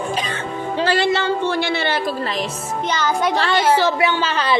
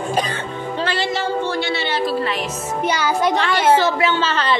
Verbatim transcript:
Ngayon lang po niya na-recognize. Yes, I don't Kahit care. sobrang mahal.